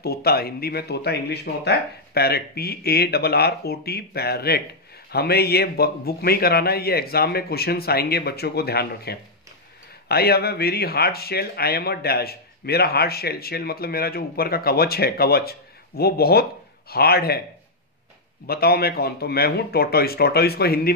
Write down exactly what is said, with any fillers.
तोता, हिंदी में तोता, इंग्लिश में होता है parrot, P A double R O T, parrot. हमें ये बुक में ही कराना है, ये एग्जाम में क्वेश्चंस आएंगे, बच्चों को ध्यान रखें। I have a very hard shell, I am a dash. मेरा हार्ड शेल, शेल मतलब मेरा जो ऊपर का कवच है, कवच वो बहुत हार्ड है, बताओ मैं कौन? तो मैं हूं टॉर्टोइस। टॉर्टोइस को हिंदी